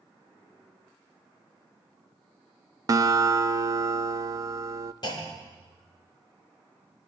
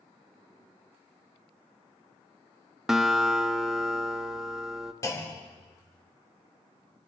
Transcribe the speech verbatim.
(no speech)